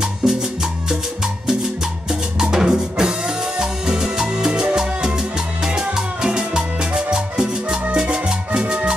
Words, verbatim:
(no speech)